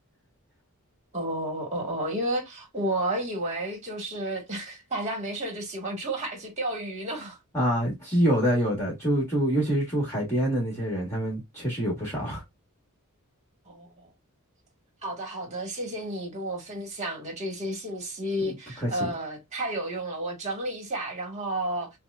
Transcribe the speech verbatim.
哦哦哦，因为我以为就是大家没事儿就喜欢出海去钓鱼呢。啊，有的有的，住住，尤其是住海边的那些人，他们确实有不少。哦，好的好的，谢谢你跟我分享的这些信息，不客气。呃，太有用了，我整理一下，然后